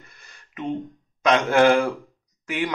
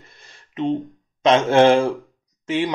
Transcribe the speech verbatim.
to uh, pay